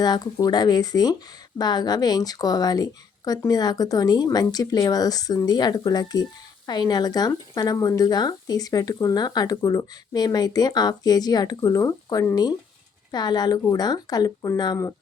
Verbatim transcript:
ఆకు కూడా వేసి బాగా వేయించుకోవాలి. కొత్తిమీర ఆకుతోని మంచి ఫ్లేవర్ వస్తుంది అటుకులకి. ఫైనల్గా మనం ముందుగా తీసి పెట్టుకున్న అటుకులు, మేమైతే హాఫ్ కేజీ అటుకులు కొన్ని పేలాలు కూడా కలుపుకున్నాము.